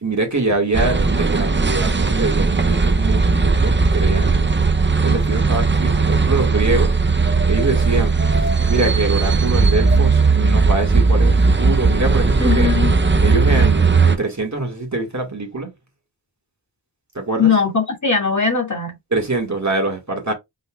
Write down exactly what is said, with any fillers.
Y mira que ya había desde la antigüedad se creían que el destino estaba escrito. Por ejemplo, los griegos, ellos decían, mira que el oráculo en Delfos nos va a decir cuál es el futuro. Mira, por ejemplo, que ellos en trescientos, no sé si te viste la película, ¿te acuerdas? No, ¿cómo se llama? Voy a anotar. trescientos, la de los espartanos.